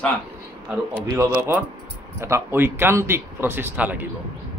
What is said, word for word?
আৰু অভিভাৱকৰ এটা ঐকান্তিক প্ৰচেষ্টা লাগিব।